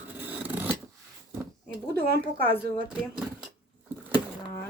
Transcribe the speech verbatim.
І буду вам показувати.